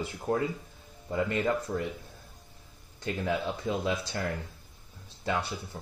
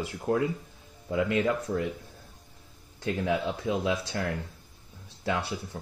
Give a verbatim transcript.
was recorded, but I made up for it taking that uphill left turn, downshifting from